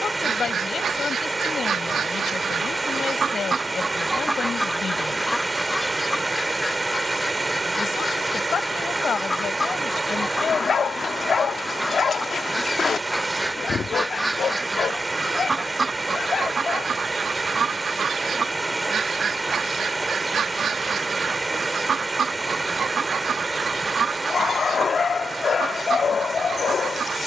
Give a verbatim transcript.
Sponsored by Gifts on Testimonial, which is business that represent obedience. Le sens, c'est pas trop fort, exactement, which confirms